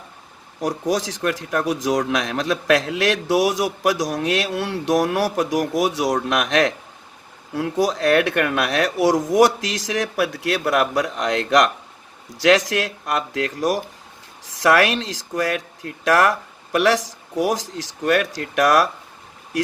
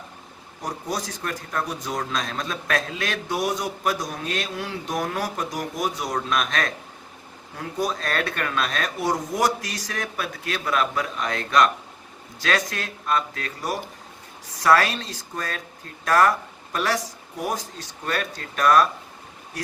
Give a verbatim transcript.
और cos square theta को जोड़ना है, मतलब पहले दो जो पद होंगे उन दोनों पदों को जोड़ना है, उनको ऐड करना है और वो तीसरे पद के बराबर आएगा। जैसे आप देख लो, sine square theta plus cos square theta